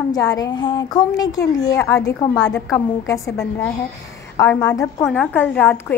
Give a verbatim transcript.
हम जा रहे हैं घूमने के लिए और देखो माधव का मुंह कैसे बन रहा है। और माधव को ना कल रात को